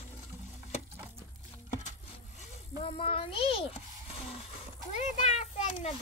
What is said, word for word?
مامانی توی دستن